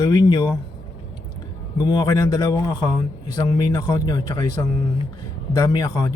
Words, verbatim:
Gawin nyo, gumawa kayo ng dalawang account, isang main account nyo tsaka isang dummy account.